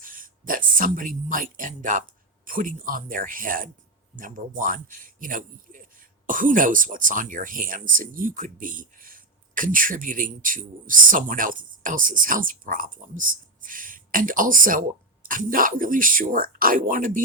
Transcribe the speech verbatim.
that somebody might end up putting on their head. Number one, you know, who knows what's on your hands, and you could be contributing to someone else, else's health problems. And also, I'm not really sure I want to be